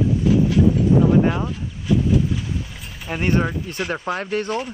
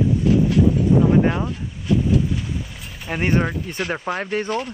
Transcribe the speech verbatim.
coming down. And these are, you said they're five days old?